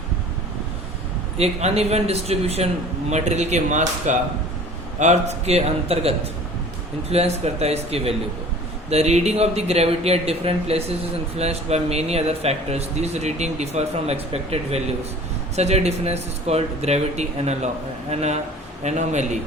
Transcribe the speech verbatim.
एक uneven distribution material के मास का अर्थ के अंतर्गत इन्फ्लुएंस करता है इसकी वैल्यू को. The reading of the gravity at different places is influenced by many other factors. This reading differ from expected values. Such a difference is called gravity anomaly.